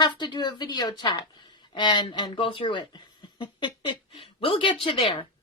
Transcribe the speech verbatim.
have to do a video chat and, and go through it. We'll get you there.